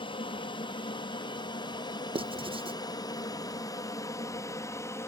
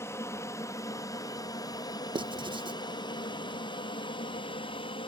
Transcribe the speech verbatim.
(no speech)